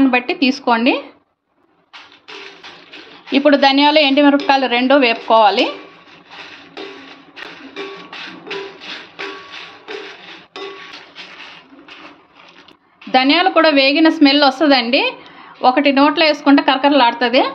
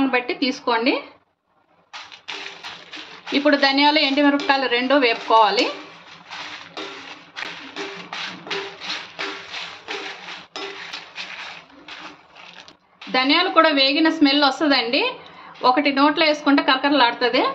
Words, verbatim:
బట్టి తీసుకోండి. ఇప్పుడు ధనియాలు ఎండుమిరపకాయలు రెండు వేపుకోవాలి. ధనియాలు కూడా వేగిన స్మెల్ వస్తుందండి. ఒకటి నోట్లో వేసుకుంటే కరకరలాడుతుంది.